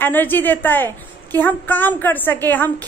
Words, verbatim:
energy देता है कि हम काम कर सके, हम